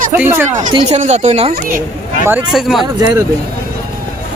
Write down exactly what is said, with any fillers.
तीनशे तीनशे न जातोय ना, बारीक साईज माल. जाहीर होते